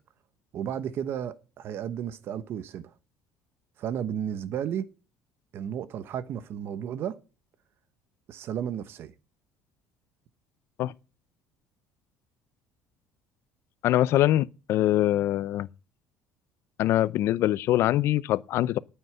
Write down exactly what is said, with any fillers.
وبعد كده هيقدم استقالته ويسيبها. فانا بالنسبة لي النقطة الحاكمة في الموضوع ده السلامة النفسية. صح. انا مثلا آه، انا بالنسبه للشغل عندي فعندي